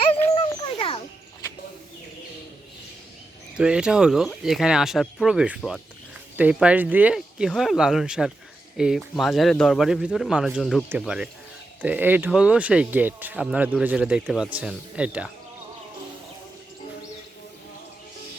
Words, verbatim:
তো এটা হলো এখানে আসার প্রবেশ পথ। তো এই পাশ দিয়ে কি হয়, লালন শাহর এই মাজারের দরবারের ভিতরে মানুষজন ঢুকতে পারে। তো এইটা হলো সেই গেট, আপনারা দূরে যেটা দেখতে পাচ্ছেন এটা।